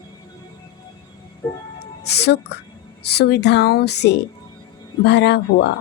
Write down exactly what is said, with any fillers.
सुख सुविधाओं से भरा हुआ